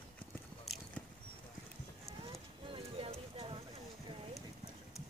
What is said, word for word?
No, you gotta leave that on, okay?